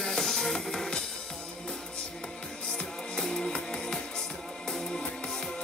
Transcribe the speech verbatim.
(no speech)